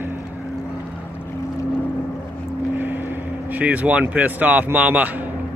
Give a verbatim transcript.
She's one pissed off mama.